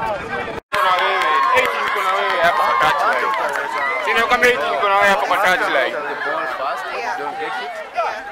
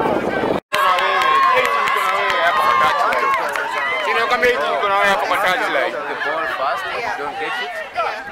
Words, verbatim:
Tiene un cambio y con la voy a poner. The ball fast, don't catch it.